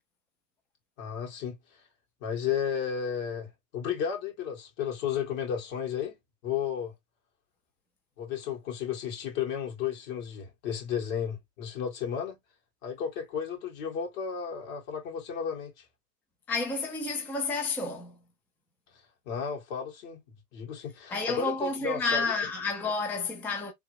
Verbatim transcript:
Ah, sim. Mas é. Obrigado aí pelas, pelas suas recomendações aí. Vou, vou ver se eu consigo assistir pelo menos uns dois filmes de, desse desenho no final de semana. Aí qualquer coisa, outro dia eu volto a, a falar com você novamente. Aí você me diz o que você achou. Não, eu falo sim, digo sim. Aí eu Agora eu vou tenho que dar uma confirmar saída. agora se tá no